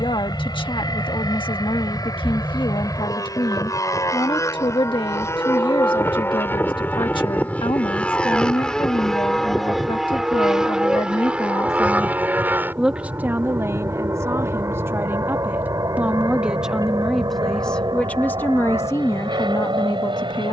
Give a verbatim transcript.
yard to chat with old Missus Murray became few and far between. One October day, two years after Gilbert's departure, Alma, standing at her window in the reflected glow of a red maple outside, looked down the lane and saw him striding up it, while mortgage on the Murray place, which Mister Murray senior had not been able to pay